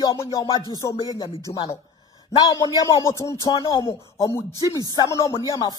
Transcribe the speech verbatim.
omo nyoma dwun so me nya me dwuma no na omo niam omo tonton na omo omo Jimmy Sam na omo niam